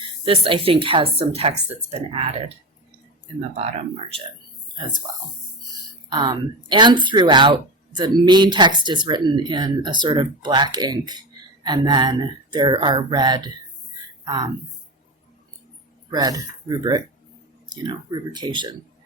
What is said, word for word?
This, I think, has some text that's been added in the bottom margin as well. Um, and throughout, the main text is written in a sort of black ink, and then there are red, um, red rubric, you know, rubrication